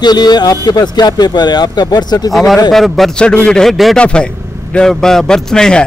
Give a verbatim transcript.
के लिए आपके पास क्या पेपर है? आपका बर्थ सर्टिफिकेट? हमारे पास बर्थ सर्टिफिकेट है, डेट ऑफ है, बर्थ नहीं है।